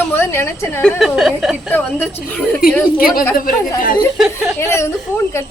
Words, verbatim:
முதல்ல நினைச்சேன் கிட்ட வந்துச்சு வந்து போன் கட்